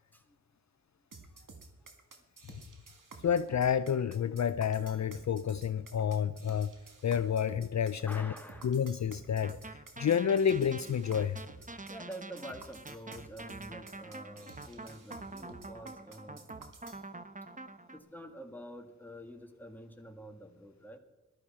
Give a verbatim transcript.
So I try to limit my time on it, focusing on uh, real world interaction and experiences that genuinely brings me joy. Yeah, that's the wise approach. I think like uh, freelance like you was uh, it's not about uh, you just uh, mentioned about the approach, right?